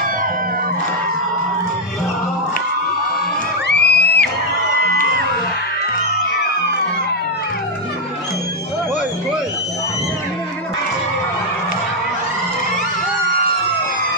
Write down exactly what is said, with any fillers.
Foi, foi.